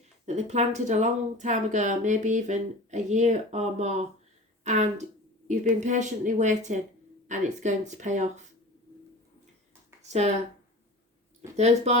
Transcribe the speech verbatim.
that they planted a long time ago, maybe even a year or more, and you've been patiently waiting, and it's going to pay off. So those born